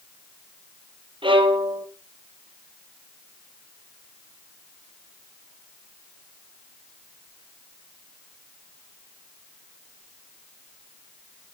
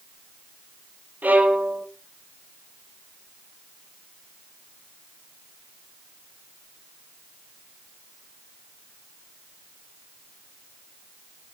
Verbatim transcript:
(no speech)